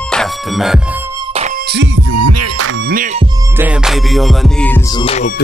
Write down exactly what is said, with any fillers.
Aftermath. Gee, you nick, you nick. Damn, baby, all I need is a little bit.